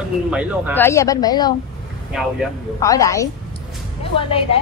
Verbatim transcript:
Bên Mỹ luôn hả? Gửi về bên Mỹ luôn. Ngầu vậy. Hỏi đẩy. Cái quên đi để